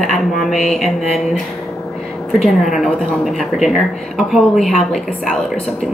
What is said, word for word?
edamame, and then for dinner, I don't know what the hell I'm gonna have for dinner. I'll probably have like a salad or something